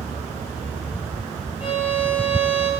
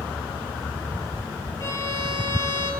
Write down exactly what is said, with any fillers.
(no speech)